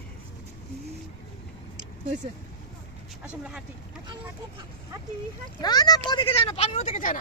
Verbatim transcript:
হয়েছে আসলে হাঁটি হাঁটি হাঁটি হাঁটি না না ওদিকে যায় না পানি ওদিকে যায় না